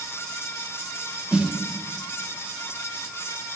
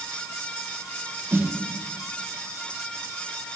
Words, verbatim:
(no speech)